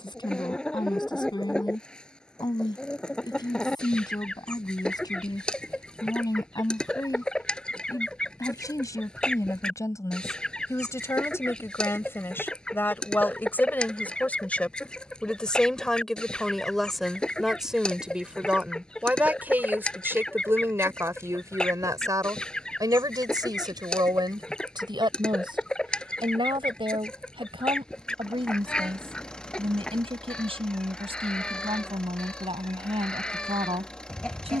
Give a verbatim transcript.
just came out almost as smiling. Only, if you had seen Joe badly yesterday morning, I'm afraid you have changed your opinion of her gentleness. He was determined to make a grand finish that, while exhibiting his horsemanship, would at the same time give the pony a lesson not soon to be forgotten. Why, that K-youth would shake the blooming neck off you if you were in that saddle. I never did see such a whirlwind. To the utmost. And now that there had come a breathing space, when the intricate machinery of her steed could run for a moment without her hand up the throttle, she